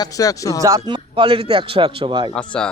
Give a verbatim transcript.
একশো একশো জাত কোয়ালিটিতে একশো একশো ভাই। আচ্ছা